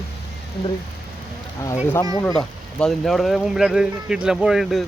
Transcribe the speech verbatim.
എന്ത് ആ ഒരു സംഭവം കേട്ടോ. അപ്പോൾ അതിൻ്റെ അവിടെ മുമ്പിലായിട്ട് കിട്ടില്ല പുഴയുണ്ട്.